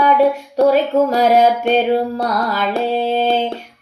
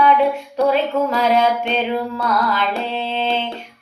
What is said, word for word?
துறை குமர பெருமாளே